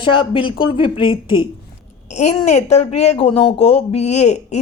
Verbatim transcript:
बिल्कुल विपरीत थी। इन नेत्रप्रिय गुणों को बी ए